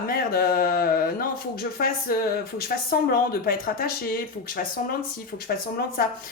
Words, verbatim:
Merde, euh, non, faut que je fasse, euh, faut que je fasse semblant de pas être attachée, faut que je fasse semblant de ci, faut que je fasse semblant de ça.